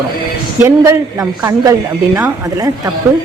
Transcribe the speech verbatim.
எண்கள் நம் கண்கள் அப்படின்னா அதில் தப்பு